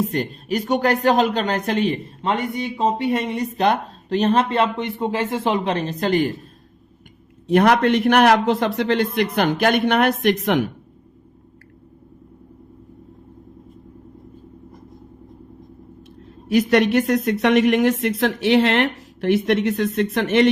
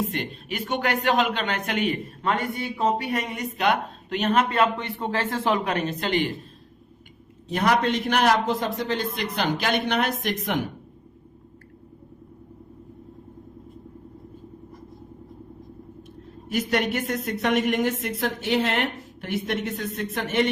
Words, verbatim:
से इसको कैसे हल करना है, चलिए मान लीजिए कॉपी है इंग्लिश का, तो यहाँ पे आपको इसको कैसे सॉल्व करेंगे। चलिए यहाँ पे लिखना है आपको सबसे पहले सेक्शन, क्या लिखना है, सेक्शन। इस तरीके से सेक्शन लिख लेंगे, सेक्शन ए है तो इस तरीके से सेक्शन ए